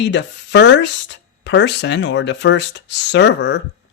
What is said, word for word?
the first person or the first server